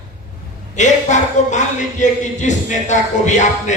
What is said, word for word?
एक बार को मान लीजिए कि जिस नेता को भी आपने